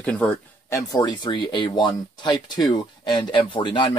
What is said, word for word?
convert M forty-three A one Type two and M forty-nine